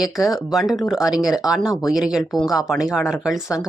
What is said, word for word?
இயக்க வண்டலூர் அறிஞர் அண்ணா உயிரியல் பூங்கா பணியாளர்கள் சங்க